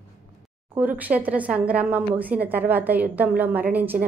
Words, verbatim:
కురుక్షేత్ర సంగ్రామం ముగిసిన తర్వాత యుద్ధంలో మరణించిన